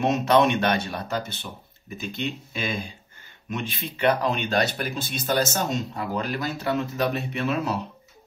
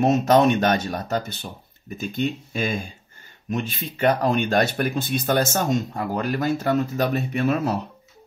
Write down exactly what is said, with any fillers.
montar a unidade lá, tá, pessoal? Ele tem que é, modificar a unidade para ele conseguir instalar essa ROM. Agora ele vai entrar no T W R P normal.